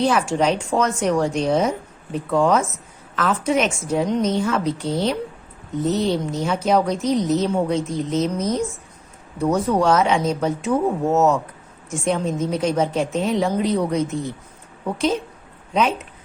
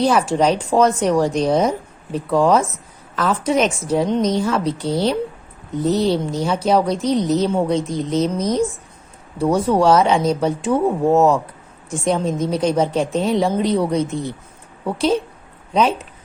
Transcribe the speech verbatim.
We have to write false over there because after accident Neha became lame. Neha क्या हो गई थी? Lame हो गई थी. Lame means those who are unable to walk, जिसे हम हिंदी में कई बार कहते हैं लंगड़ी हो गई थी. Okay, right?